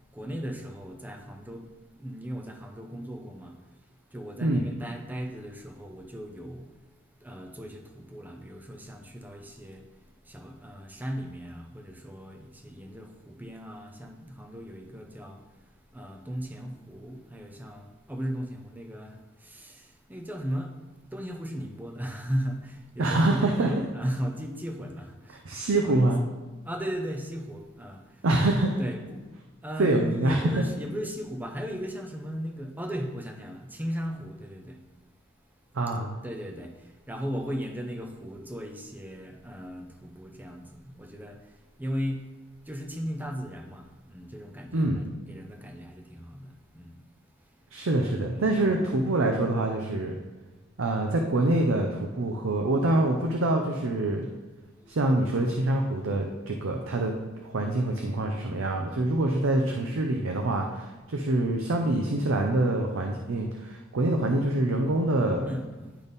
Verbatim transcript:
国内的时候，在杭州，嗯，因为我在杭州工作过嘛，就我在那边待、嗯、待着的时候，我就有呃做一些徒步了，比如说像去到一些小呃山里面啊，或者说一些沿着湖边啊，像杭州有一个叫呃东钱湖，还有像哦不是东钱湖，那个那个叫什么？东钱湖是宁波的，啊，我记记混了。西湖吗？啊，对对对，西湖，啊，对，呃，但是也不是西湖吧，还有一个像什么那个，哦，对，我想起来了，青山湖，对对对，啊，对对对，然后我会沿着那个湖做一些呃徒步这样子，我觉得因为就是亲近大自然嘛，嗯，这种感觉嗯，给人的感觉还是挺好的，嗯，是的，是的。但是徒步来说的话，就是呃，在国内的徒步和我当然我不知道，就是像你说的青山湖的这个它的环境和情况是什么样的。就如果是在城市里面的话，就是相比新西兰的环境，国内的环境就是人工的